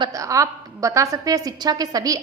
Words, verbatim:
आप बता सकते हैं शिक्षा के सभी